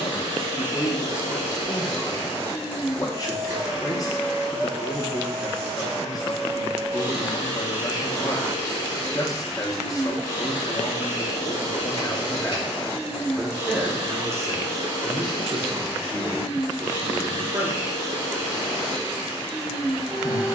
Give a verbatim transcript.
just as the smoke floats along the from down the valley. But instead, now it says, listen to the song as you listen to it further.